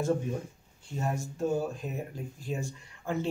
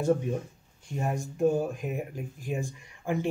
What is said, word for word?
has a beard. He has the hair, like he has untamed